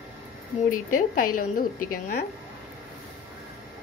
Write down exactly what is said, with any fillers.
மூடிட்டு கையில் வந்து ஊற்றிக்கோங்க.